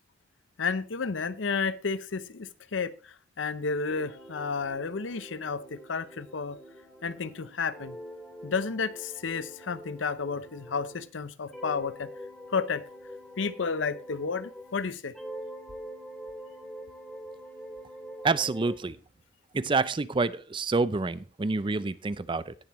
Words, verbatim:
And even then, uh, it takes this escape and the uh, revelation of the corruption for anything to happen. Doesn't that say something dark about his, how systems of power can protect people like the warden? What do you say? Absolutely. It's actually quite sobering when you really think about it.